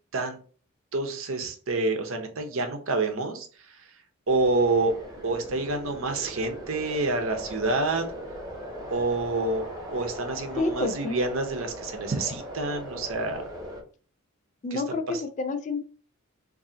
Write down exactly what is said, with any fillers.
tantos, este, o sea, neta, ya no cabemos, o, o está llegando más gente a la ciudad, o, o están haciendo Sí, más pues sí. viviendas de las que se necesitan, o sea, ¿qué No está creo que se pasando? estén haciendo.